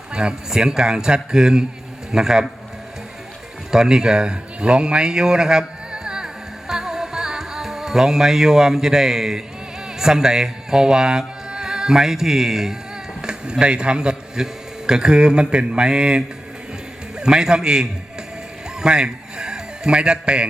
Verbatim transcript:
นะครับเสียงกลางชัดขึ้นนะครับตอนนี้ก็ร้องไม้อยู่นะครับร้องไม้อยู่ว่ามันจะได้ซ้ำใดเพราะว่าไม้ที่ได้ทำก็คือมันเป็นไม้ไม้ทำเองไม่ไม้ดัดแปลง